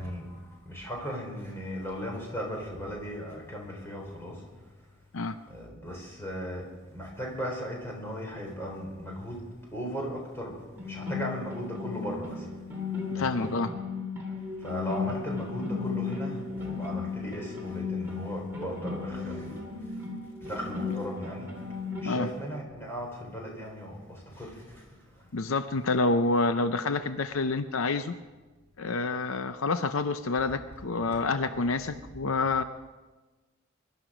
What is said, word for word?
مش هكره اني لو ليا مستقبل في بلدي اكمل فيها وخلاص. اه بس محتاج بقى ساعتها ان هو هيبقى مجهود اوفر اكتر، مش هحتاج اعمل المجهود ده كله بره مثلا. فاهمك اه فلو عملت المجهود ده كله هنا وعملت لي اسم ولقيت ان هو بقدر ادخل دخل محترم يعني، مش شايف منها اني اقعد في البلد يعني واستقر. بالظبط، انت لو لو دخلك الدخل اللي انت عايزه آه خلاص هتقعد وسط بلدك واهلك وناسك و